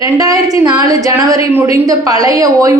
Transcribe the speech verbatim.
ரெண்டாயிரத்தி நாலு ஜனவரி முடிந்த பழைய ஓய்வு